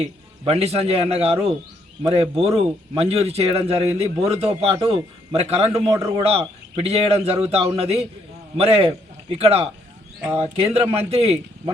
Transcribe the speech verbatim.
బండి సంజయ్ అన్న గారు మరి బోరు మంజూరు చేయడం జరిగింది. బోరుతో పాటు మరి కరెంటు మోటార్ కూడా ఫిట్ చేయడం జరుగుతూ ఉన్నది. మరి ఇక్కడ కేంద్ర మంత్రి